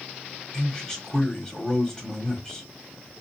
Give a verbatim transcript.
Anxious queries arose to my lips.